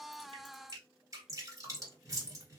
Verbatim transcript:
(no speech)